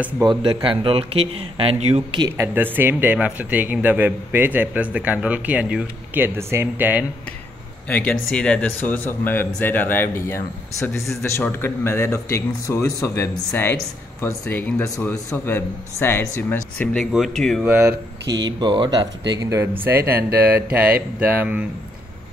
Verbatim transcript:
press both the control key and U key at the same time. After taking the web page, I press the control key and U key at the same time. You can see that the source of my website arrived here. So this is the shortcut method of taking source of websites. For taking the source of websites, you must simply go to your keyboard after taking the website and uh, type the um,